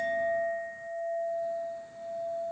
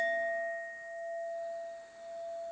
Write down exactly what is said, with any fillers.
(no speech)